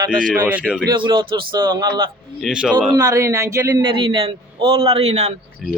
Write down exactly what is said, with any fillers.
Kardeşime İyi, hoş geldik. Güle güle otursun. Allah İnşallah. Torunlarıyla, gelinleriyle, oğullarıyla. İyi.